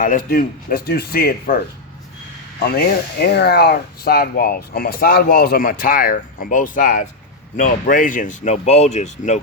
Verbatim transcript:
All right, let's do let's do Sid first. On the inner, inner outer side walls, on my side walls of my tire, on both sides, no abrasions, no bulges, no